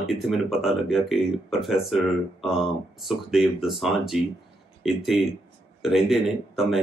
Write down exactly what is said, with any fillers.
ਇੱਥੇ ਮੈਨੂੰ ਪਤਾ ਲੱਗਿਆ ਕਿ ਪ੍ਰੋਫੈਸਰ ਸੁਖਦੇਵ ਦੋਸਾਂਝ ਜੀ ਇੱਥੇ ਰਹਿੰਦੇ ਨੇ, ਤਾਂ ਮੈਂ